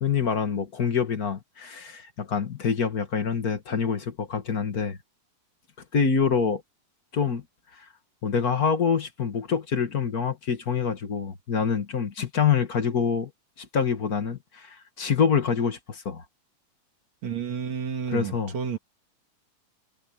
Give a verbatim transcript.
흔히 말하는 뭐 공기업이나 약간 대기업 약간 이런 데 다니고 있을 것 같긴 한데 그때 이후로 좀 뭐 내가 하고 싶은 목적지를 좀 명확히 정해가지고 나는 좀 직장을 가지고 싶다기보다는 직업을 가지고 싶었어. 음, 그래서 좋은,